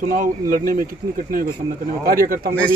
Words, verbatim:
चुनाव लड़ने में कितनी कठिनाइयों का सामना करने में कार्यकर्ता